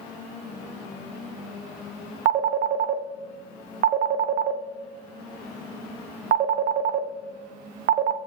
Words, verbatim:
(no speech)